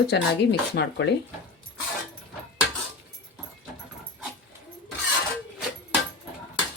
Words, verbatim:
ಚೆನ್ನಾಗಿ ಮಿಕ್ಸ್ ಮಾಡ್ಕೊಳ್ಳಿ.